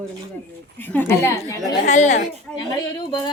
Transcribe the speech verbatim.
അല്ല ഞങ്ങൾ ഒരു ഉപകാരം